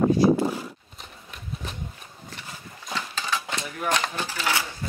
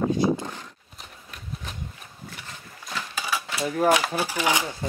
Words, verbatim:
여기가 그렇게